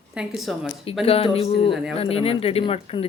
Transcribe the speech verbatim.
Thank you so much. ಈಗ ನೀವು ನೀನೇನು ರೆಡಿ ಮಾಡ್ಕೊಂಡು